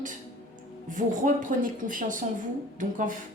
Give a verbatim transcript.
vous reprenez confiance en vous. Donc en,